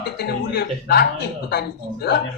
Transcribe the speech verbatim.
kita kena mula latih petani kita